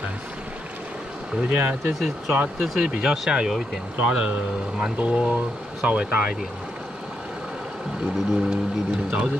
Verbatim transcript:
可是现在这次抓，这次比较下游一点，抓的蛮多，稍微大一点。早